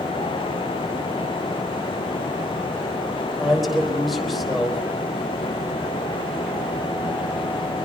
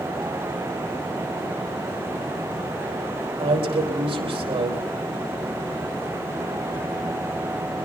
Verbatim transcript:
Try to lose yourself